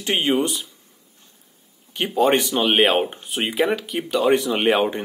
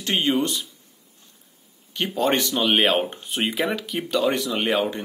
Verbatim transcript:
to use keep original layout. So you cannot keep the original layout in